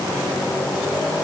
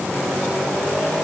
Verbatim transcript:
(no speech)